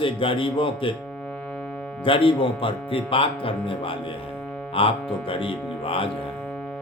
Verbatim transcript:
से गरीबों के गरीबों पर कृपा करने वाले हैं। आप तो गरीब निवाज हैं।